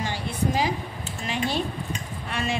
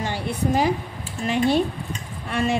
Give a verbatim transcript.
इसमें नहीं आने